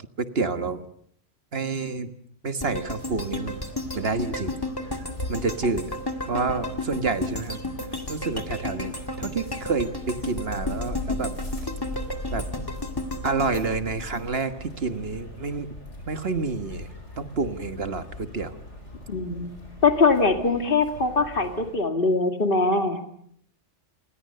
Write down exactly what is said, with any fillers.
ก๋วยเตี๋ยวเราไม่ไม่ใส่เครื่องปรุงนี่มันไม่ได้จริงๆมันจะจืดเพราะว่าส่วนใหญ่ใช่ไหมครับรู้สึกว่าแถวๆนี้เท่าที่เคยไปกินมาแล้วแล้วแบบแบบอร่อยเลยในครั้งแรกที่กินนี้ไม่ไม่ค่อยมีต้องปรุงเองตลอดก๋วยเตี๋ยวอืมแต่ส่วนใหญ่กรุงเทพเขาก็ขายก๋วยเตี๋ยวเรือใช่ไหม